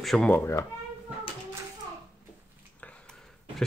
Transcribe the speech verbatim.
Schon morgen, ja.